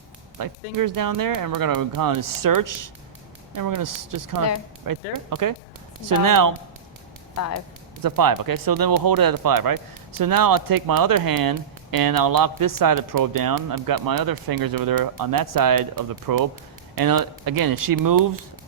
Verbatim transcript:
my fingers down there, and we're gonna kind of search, and we're gonna just kind of right there. Okay. So five. Now five. It's a five. Okay. So then we'll hold it at a five, right? So now I'll take my other hand and I'll lock this side of the probe down. I've got my other fingers over there on that side of the probe, and uh, again, if she moves,